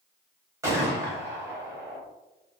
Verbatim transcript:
(no speech)